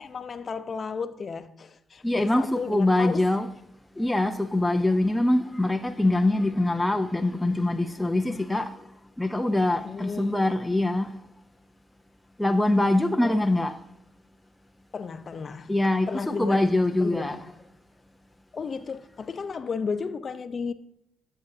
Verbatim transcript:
Emang mental pelaut ya. Iya, emang Bersatu suku dengan paus. Bajau. Iya, suku Bajau ini memang mereka tinggalnya di tengah laut dan bukan cuma di Sulawesi sih, Kak. Mereka udah Hmm, tersebar, iya. Labuan Bajo pernah dengar nggak? pernah pernah. Ya, itu Pernah suku dengar Bajau juga. temen. Oh gitu. Tapi kan Labuan Bajo bukannya di